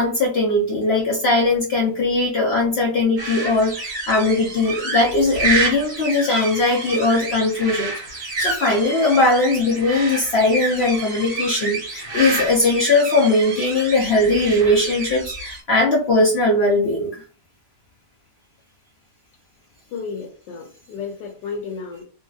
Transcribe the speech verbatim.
uncertainty. Like a silence can create a uncertainty or ambiguity that is leading to this anxiety or the confusion. So finding a balance between the silence and communication is essential for maintaining the healthy relationships and the personal well-being. So yes, uh, well said point, Imam.